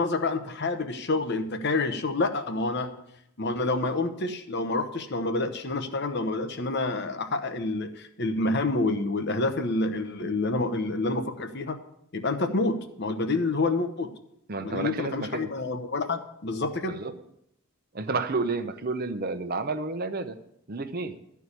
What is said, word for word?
نظر بقى انت حابب الشغل، انت كاره الشغل، لا ما هو انا ما هو انا لو ما قمتش، لو ما رحتش، لو ما بداتش ان انا اشتغل، لو ما بداتش ان انا احقق ال- المهام وال- والاهداف ال- ال- اللي انا اللي انا بفكر فيها، يبقى انت تموت. ما هو البديل هو الموت، ما انت بدل ما انت ما ملكتك تعملش حاجه مخلوق. ولا حاجه. بالظبط كده. بالظبط. انت مخلوق ليه؟ مخلوق لل- للعمل وللعباده، الاثنين.